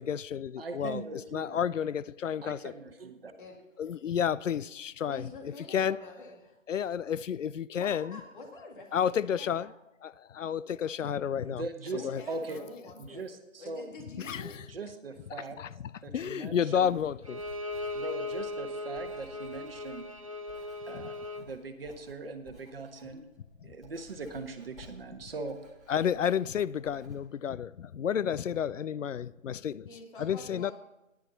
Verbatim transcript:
against Trinity. I well, it's not arguing against the triune concept. Yeah, please try if you can. Yeah, if you if you can, I will take the shot. I, I will take a shot right now. The, just, so go ahead. Okay, just so just the fact that you your dog wrote me. Bro, just the fact that he mentioned uh, the begetter and the begotten. This is a contradiction, man. So I didn't. I didn't say begotten, no begotter. Where did I say that? Any of my my statements? I didn't say nothing.